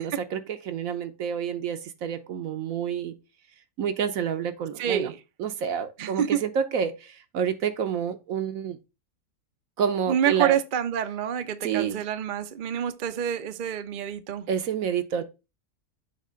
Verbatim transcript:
O sea, creo que genuinamente hoy en día sí estaría como muy muy cancelable con bueno, Sí. no sé, ah, como que siento que ahorita hay como un Un como que mejor las estándar, ¿no? De que te sí. cancelan más, mínimo está ese ese miedito. Ese miedito.